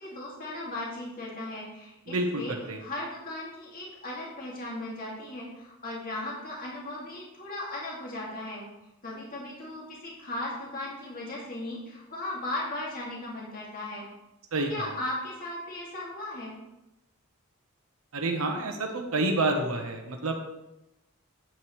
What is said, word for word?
दोस्ताना बातचीत करता है। बिल्कुल इससे करते। हर दुकान की एक अलग पहचान बन जाती है और ग्राहक का अनुभव भी थोड़ा अलग हो जाता है। कभी-कभी तो किसी खास दुकान की वजह से ही वहां बार-बार जाने का मन करता है। सही क्या कहा। आपके साथ भी ऐसा हुआ है? अरे हाँ, ऐसा तो कई बार हुआ है। मतलब